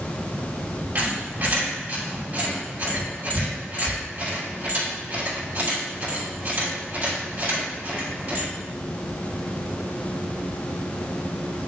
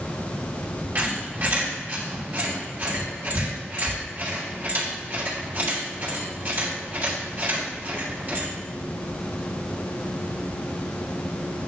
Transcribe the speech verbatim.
(no speech)